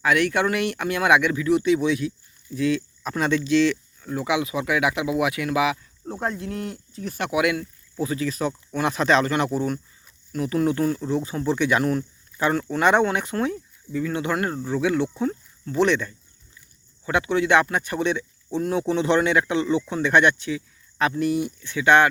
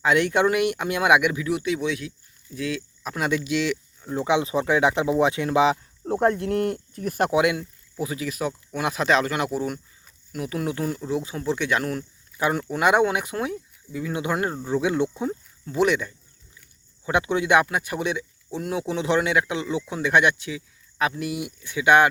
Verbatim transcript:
আর এই কারণেই আমি আমার আগের ভিডিওতেই বলেছি যে আপনাদের যে লোকাল সরকারি ডাক্তারবাবু আছেন বা লোকাল যিনি চিকিৎসা করেন পশু চিকিৎসক, ওনার সাথে আলোচনা করুন, নতুন নতুন রোগ সম্পর্কে জানুন, কারণ ওনারাও অনেক সময় বিভিন্ন ধরনের রোগের লক্ষণ বলে দেয়। হঠাৎ করে যদি আপনার ছাগলের অন্য কোনো ধরনের একটা লক্ষণ দেখা যাচ্ছে, আপনি সেটা